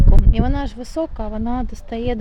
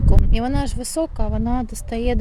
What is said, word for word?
І вона ж висока, вона достає